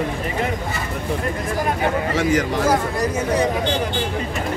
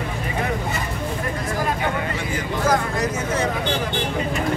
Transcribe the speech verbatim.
Buen día, hermano.